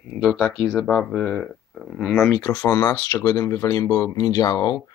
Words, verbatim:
do takiej zabawy na mikrofonach, z czego jeden wywaliłem, bo nie działał.